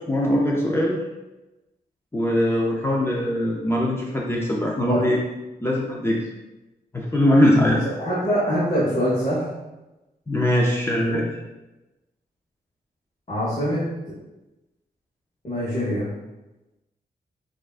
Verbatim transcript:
وانا اقول لك سؤال و- ونحاول المره دي نشوف حد يكسب بقى، احنا بقى ايه، لازم حد يكسب، مش كل مره نتعادل. بس هبدأ هبدأ بسؤال سهل. ماشي شغال. عاصمة نيجيريا.